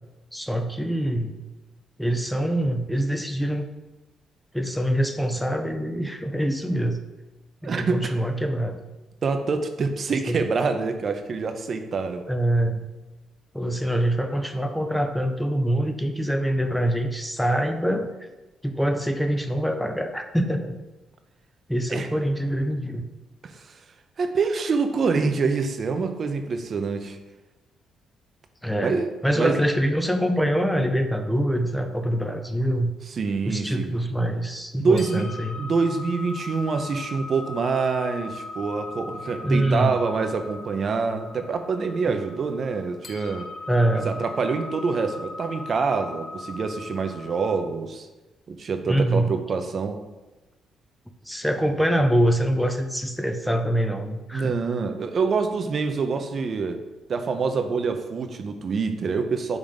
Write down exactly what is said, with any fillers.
Só que eles são, eles decidiram que eles são irresponsáveis e é isso mesmo. E vai continuar quebrado. Então, há tanto tempo sem Sim. quebrar, né? Que eu acho que eles já aceitaram. Falou assim, não, a gente vai continuar contratando todo mundo e quem quiser vender para a gente, saiba que pode ser que a gente não vai pagar. Esse é o Corinthians hoje em dia. É bem estilo Corinthians, isso é uma coisa impressionante. É, Mas, mas o mas Atlético ele não se acompanhou a Libertadores, a Copa do Brasil, os sim, sim. títulos mais Dois, importantes aí. dois mil e vinte e um assisti um pouco mais, tipo, aco- tentava Hum, mais acompanhar. Até a pandemia ajudou, né? Eu tinha, mas é, atrapalhou em todo o resto. Eu tava em casa, conseguia assistir mais os jogos, não tinha tanta aquela uhum. preocupação. Você acompanha na boa, você não gosta de se estressar também não. Não, eu, eu gosto dos memes, eu gosto de, da famosa bolha fut no Twitter. Aí o pessoal